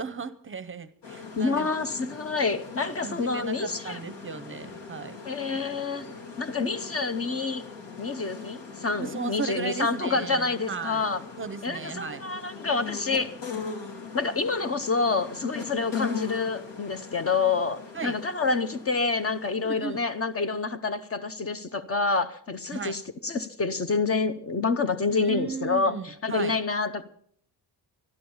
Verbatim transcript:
あって、なんかわあ、すごい。なんかその、始めなにじゅかったんですよね。はい。うえー、なんかにじゅうに、にじゅうに、さん、そう、それぐらにじゅうに、いでさんとかじゃすなね。いですはい。か。そうですえ、なんかね、それはい。はなんか私、なんか今でこそすごいそれを感じるんですけど、なんかはい。カナダに来て、なんかいろうんうん。いろね、なんかいろんな働き方してる人とか、なんかスーはい。ツして、スーツ着てる人全然、バンクーバー全う然いないんですけど、ーん、なんかいはい。ないなと